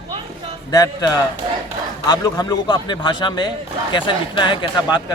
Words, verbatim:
that uh, आप लोग हम लोगों को अपने भाषा में कैसा लिखना है, कैसा बात